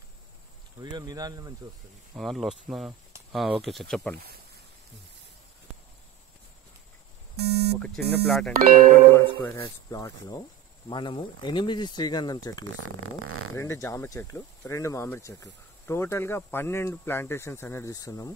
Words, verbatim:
Video మీ దాంట్లో మంచిగా వస్తుంది. దాంట్లో వస్తుందా? ఓకే సార్ చెప్పండి. ఒక చిన్న ప్లాట్ అంటే వన్ స్క్వేర్ యార్డ్స్ ప్లాట్లో మనము ఎనిమిది శ్రీగంధం చెట్లు ఇస్తున్నాము, రెండు జామ చెట్లు, రెండు మామిడి చెట్లు, టోటల్గా పన్నెండు ప్లాంటేషన్స్ అనేది ఇస్తున్నాము.